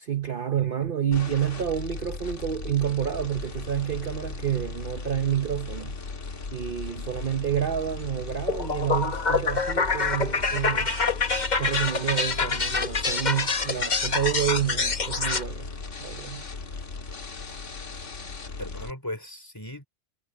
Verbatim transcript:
Sí, claro, hermano, y tiene hasta un micrófono inco- incorporado, porque tú sabes que hay cámaras que no traen micrófono y solamente graban o graban y el audio se escucha así, pues sí, te recomiendo eso, hermano, la Sony, la Z V uno es muy buena, la verdad. Hermano, pues sí,